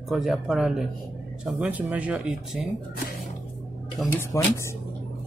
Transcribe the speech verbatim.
because they are parallel. So I'm going to measure eighteen from this point